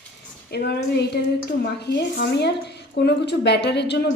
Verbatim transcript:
এবার আমি এইটাকে একটু মাখিয়ে, আমি আর কোনো কিছু ব্যাটারের জন্য